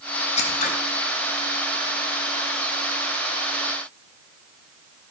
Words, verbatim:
(no speech)